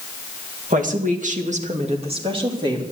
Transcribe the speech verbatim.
Twice a week, she was permitted the special favor